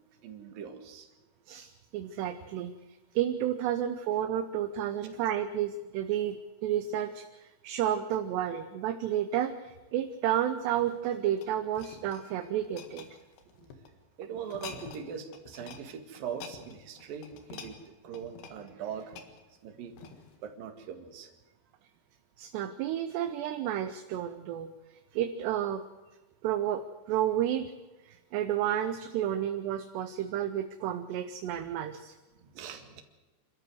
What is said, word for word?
embrace. Exactly. In two thousand four or two thousand five, his re- research shocked the world, but later it turns out the data was uh, fabricated. It was one of the biggest scientific frauds in history. He did clone a dog, Snoopy, but not humans. Snappy is a real milestone, though. It uh, provo- proved advanced cloning was possible with complex mammals.